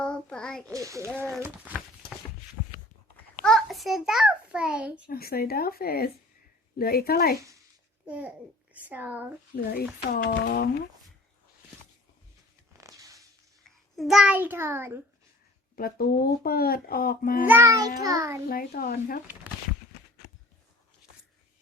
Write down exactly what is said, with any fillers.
Bad itlog. Oh, Starfish. Starfish เหลืออีกเท่าไหร่เหลืออีกสองเหลืออีกสองได้ถอนประตูเปิดออกมาได้ถอนไล่ถอนครับ